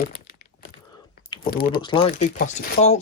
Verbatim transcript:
what the wood looks like. Big plastic faults.